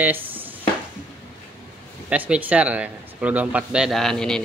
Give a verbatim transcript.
tes tes mixer sepuluh dua puluh empat B dan ini nih.